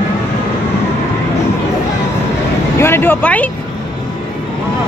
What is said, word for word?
You want to do a bike?